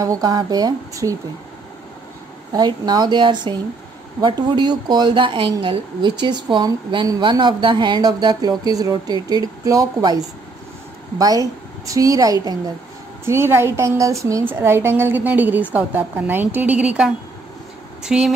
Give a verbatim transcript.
वो कहाँ पे है, थ्री पे, right. Now they are saying what would you call the angle which is formed when one of the hand of the clock is rotated clockwise by three right angle. three right angles means right angle कितने degrees का होता है आपका, ninety degree का। Three